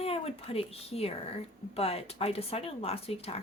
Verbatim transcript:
I would put it here, but I decided last week to